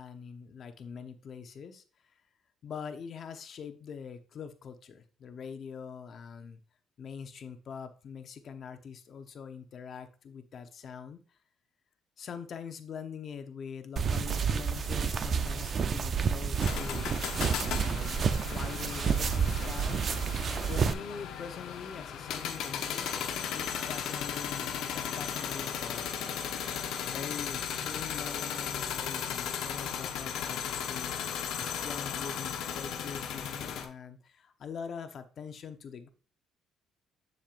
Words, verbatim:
and in like in many places, but it has shaped the club culture, the radio and mainstream pop. Mexican artists also interact with that sound, sometimes blending it with local influences, sometimes keeping it close to wider Western style. For me personally, as a singer and musician, it's fascinating. It's a fascinating process. Very extreme elements, very electronic artistry, strong rhythmic focus, and a lot of attention to the